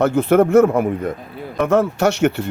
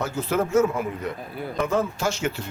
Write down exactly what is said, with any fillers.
Ha gösterebilirim hamuru da. Aradan taş getiriyor.